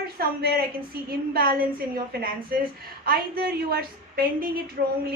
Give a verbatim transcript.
somewhere I can see imbalance in your finances. Either you are spending it wrongly